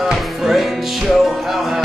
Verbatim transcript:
afraid to show how